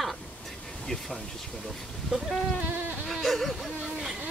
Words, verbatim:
Your phone just went off.